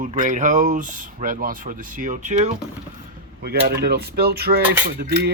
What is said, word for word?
Food grade hose, red ones for the C O two. We got a little spill tray for the beer.